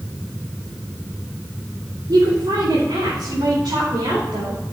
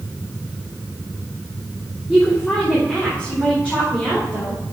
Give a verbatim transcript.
You can find an axe. You might chop me out, though.